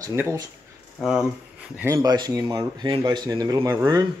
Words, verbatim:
Some nibbles. Um, hand basing in my hand basing in the middle of my room.